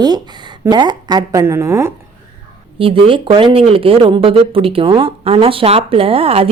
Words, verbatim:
Add பண்ணணும். இது குழந்தைங்களுக்கு ரொம்பவே பிடிக்கும். ஆனால் ஷாப்பில் அதிக